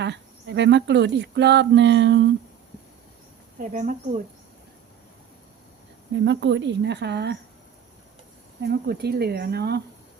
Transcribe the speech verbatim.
ใส่ใบมะกรูดอีกรอบหนึ่งใส่ใบมะกรูดใบมะกรูดอีกนะคะใบมะกรูดที่เหลือเนาะ